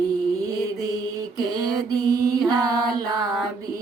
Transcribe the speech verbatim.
दे के दिहाला